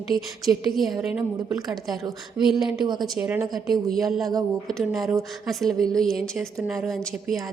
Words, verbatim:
చెట్టుకి ఎవరైనా ముడుపులు కడతారు, వీళ్ళంటి ఒక చీరను కట్టి ఉయ్యాల్లాగా ఊపుతున్నారు, అసలు వీళ్ళు ఏం చేస్తున్నారు అని చెప్పి